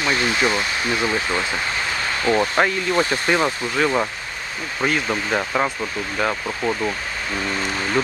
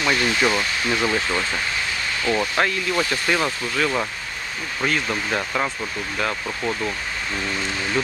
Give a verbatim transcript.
майже нічого не залишилося. От. А і ліва частина служила проїздом для транспорту, для проходу людей.